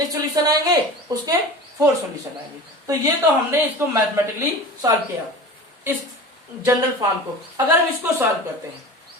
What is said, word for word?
Solution आएंगे, उसके four solution आएंगे। तो ये तो हमने इसको मैथमेटिकली सॉल्व किया, इस जनरल फॉर्म को। अगर हम इसको सॉल्व करते हैं